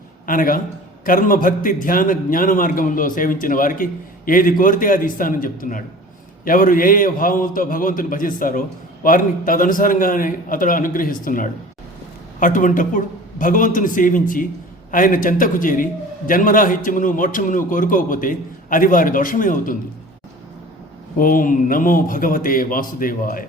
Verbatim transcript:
అనగా కర్మ, భక్తి, ధ్యాన, జ్ఞాన మార్గంలో సేవించిన వారికి ఏది కోరితే అది ఇస్తానని చెప్తున్నాడు. ఎవరు ఏ ఏ భావములతో భగవంతుని భజిస్తారో వారిని తదనుసారంగానే అతడు అనుగ్రహిస్తున్నాడు. అటువంటప్పుడు భగవంతుని సేవించి ఆయన చెంతకు చేరి జన్మరాహిత్యమును మోక్షమును కోరుకోకపోతే అది వారి దోషమే అవుతుంది. ఓం నమో భగవతే వాసుదేవాయ.